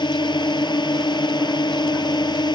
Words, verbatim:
(no speech)